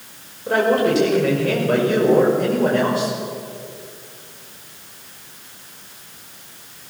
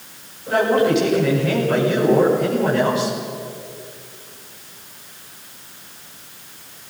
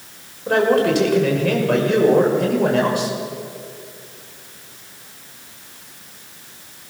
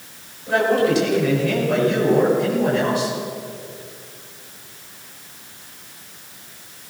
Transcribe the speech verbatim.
But I won't be taken in hand by you or anyone else.